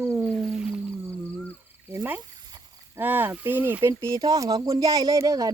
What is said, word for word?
เห็นไหมอ่าปีนี้เป็นปีทองของคุณยายเลยเด้อค่ะ